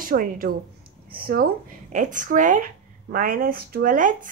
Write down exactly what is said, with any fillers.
twenty-two. So x square minus twelve x